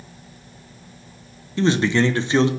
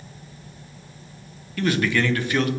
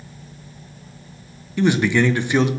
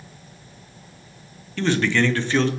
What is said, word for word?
He was beginning to feel